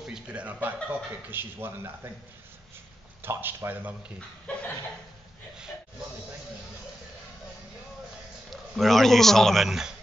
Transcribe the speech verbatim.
She's put it in her back pocket because she's wanting that, I think, touched by the monkey. Where are you, Solomon?